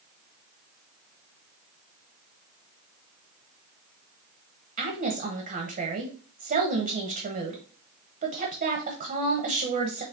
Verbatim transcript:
Agnes, on the contrary, seldom changed her mood, but kept that of calm, assured